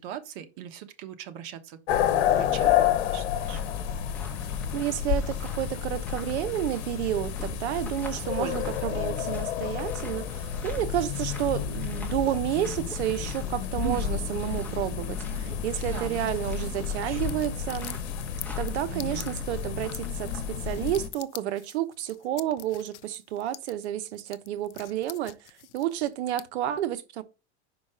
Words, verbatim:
ситуации или всё-таки лучше обращаться к врачам, как ты считаешь? Ну, если это какой-то кратковременный период, тогда я думаю, что можно Сколько? попробовать самостоятельно. Ну, мне кажется, что до месяца еще как-то можно самому пробовать. Если это Так. реально уже затягивается, тогда, конечно, стоит обратиться к специалисту, к врачу, к психологу уже по ситуации, в зависимости от его проблемы. И лучше это не откладывать, потому